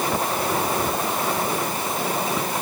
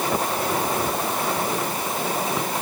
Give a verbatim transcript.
(no speech)